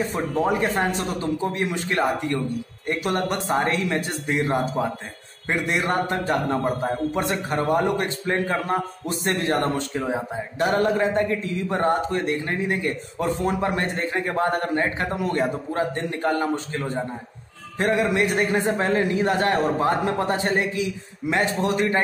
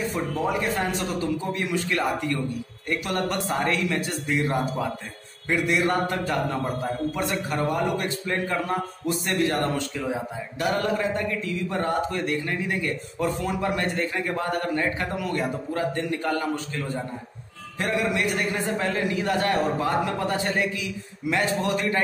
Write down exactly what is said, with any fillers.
Football के fans हो तो तुमको भी ये मुश्किल आती होगी। एक तो लगभग सारे ही मैचेस देर रात को आते हैं, फिर देर रात तक जागना पड़ता है, ऊपर से घर वालों को एक्सप्लेन करना उससे भी ज्यादा मुश्किल हो जाता है। डर अलग रहता है कि टीवी पर रात को ये देखने नहीं देंगे और फोन पर मैच देखने के बाद अगर नेट खत्म हो गया तो पूरा दिन निकालना मुश्किल हो जाना है। फिर अगर मैच देखने से पहले नींद आ जाए और बाद में पता चले कि मैच बहुत ही